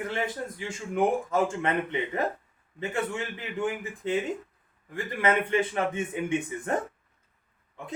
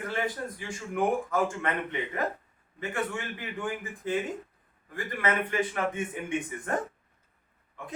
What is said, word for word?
relations you should know how to manipulate, huh? Because we will be doing the theory with the manipulation of these indices. Huh?